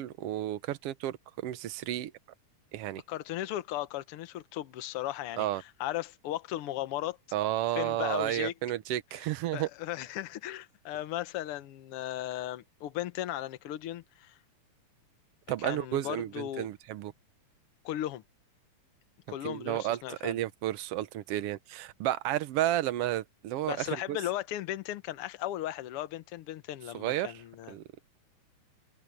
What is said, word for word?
وكارتون نتورك ام سي ثري يعني. كارتون نتورك اه كارتون نتورك توب الصراحة يعني. اه عارف وقت المغامرات، فين بقى اه ايوه فين وجيك. وجيك. ف... آه، مثلا آه، وبنتن على نيكلوديون طب انه كان جزء من بنتن برضو. بتحبه؟ كلهم، اكيد كلهم اللي بدون هو الت استثناء فعلا. الين فورس والتيميت الين بقى، عارف بقى لما اللي هو بس اخر بحب اللي جزء هو تين بنتن، كان أخ... أول واحد اللي هو بنتن بنتن لما الصغير كان. ال-